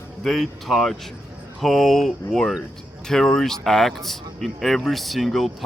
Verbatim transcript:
They touch whole world. Terrorist acts in every single